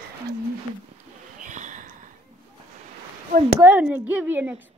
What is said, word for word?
We're going to give you an experience.